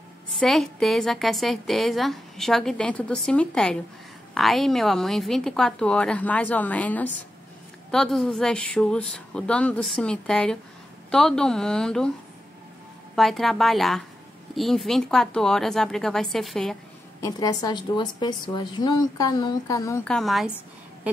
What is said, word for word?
Certeza que é certeza, jogue dentro do cemitério. Aí, meu amor, em vinte e quatro horas, mais ou menos, todos os Exus, o dono do cemitério, todo mundo vai trabalhar. E em vinte e quatro horas a briga vai ser feia entre essas duas pessoas. Nunca, nunca, nunca mais